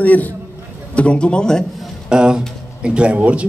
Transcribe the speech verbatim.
Meneer de Gonkelman, hè. Uh, een klein woordje.